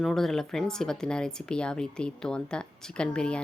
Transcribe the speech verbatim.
ನೋಡಿದ್ರಲ್ಲ ಫ್ರೆಂಡ್ಸ್, ಇವತ್ತಿನ ರೆಸಿಪಿ ಯಾವ ರೀತಿ ಇತ್ತು ಅಂತ. ಚಿಕನ್ ಬಿರಿಯಾನಿ